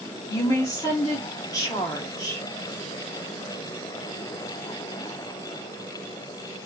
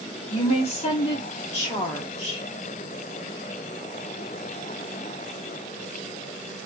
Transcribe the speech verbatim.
You may send it charge.